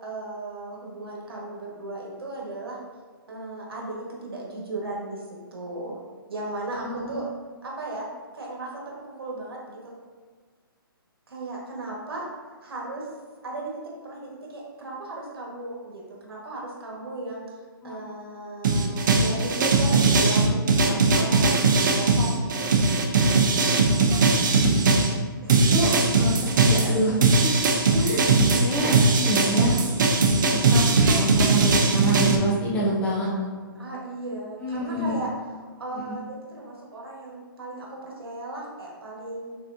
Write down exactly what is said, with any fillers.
eee, hubungan kamu berdua itu adalah, eee, adanya ketidakjujuran di situ. Yang mana aku tuh, Mhm. apa ya, kayak ngerasa terpukul banget gitu. Kayak kenapa harus ada di titik pernah di titik kayak, "Kenapa harus kamu?" Gitu, "Kenapa harus kamu yang, Mhm. eee, yang Aduh, sebenarnya ini ya, apa, kalau misalkan udah nyaman gitu pasti dalam banget. Ah, iya, Mmm, karena kayak, mhm. eee, Mhm. dia tuh termasuk orang yang paling aku percayalah, kayak paling